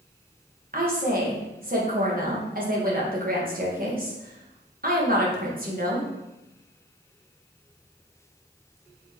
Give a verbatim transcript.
"I say," said Coronel, as they went up the grand staircase, "I am not a prince, you know."